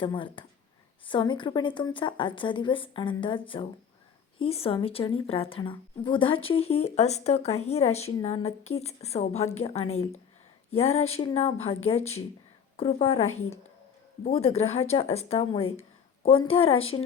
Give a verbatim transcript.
समर्थ. स्वामी कृपेने तुमचा आजचा दिवस आनंदात जाऊ ही स्वामीचरणी प्रार्थना. बुधाची ही अस्त काही राशींना नक्कीच सौभाग्य आणेल. या राशींना भाग्याची कृपा राहील. बुध ग्रहाच्या अस्तामुळे कोणत्या राशींना